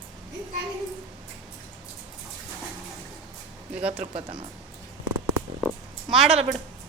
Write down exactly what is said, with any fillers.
ಈಗ ಹತ್ರಕ್ಕೆ ಬರ್ತಾನ ಮಾಡಲ್ಲ ಬಿಡು.